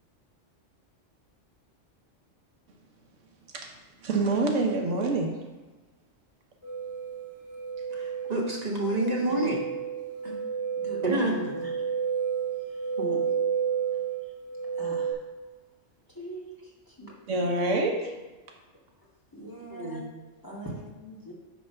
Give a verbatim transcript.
Good morning, good morning. Oops, good morning, good morning. Good morning. You all right?